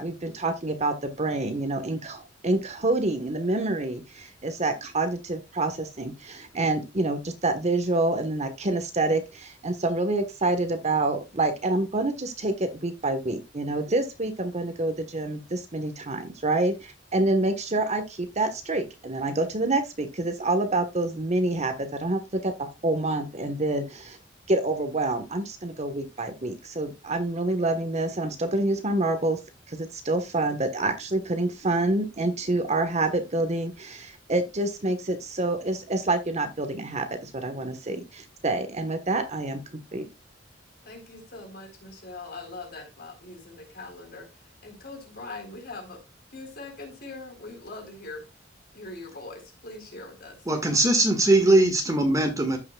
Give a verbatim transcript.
we've been talking about the brain, you know, enc- encoding in the memory is that cognitive processing and, you know, just that visual and then that kinesthetic. And so I'm really excited about like, and I'm going to just take it week by week. You know, this week I'm going to go to the gym this many times, right? And then make sure I keep that streak. And then I go to the next week because it's all about those mini habits. I don't have to look at the whole month and then get overwhelmed. I'm just going to go week by week. So I'm really loving this, and I'm still going to use my marbles because it's still fun, but actually putting fun into our habit building, it just makes it so, it's, it's like you're not building a habit is what I want to say. say. And with that, I am complete. Thank you so much, Michelle. I love that about using the calendar. And Coach Brian, we have a few seconds here. We'd love to hear hear your voice. Please share with us. Well, consistency leads to momentum,